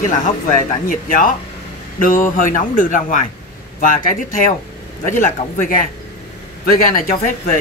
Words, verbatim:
Cái là hấp về tản nhiệt gió, đưa hơi nóng đưa ra ngoài. Và cái tiếp theo đó chính là cổng Vega. Vega này cho phép về